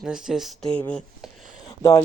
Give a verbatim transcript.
системи. Далі